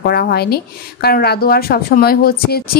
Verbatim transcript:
করা হয়নি, কারণ রাদওয়ার সবসময় হচ্ছে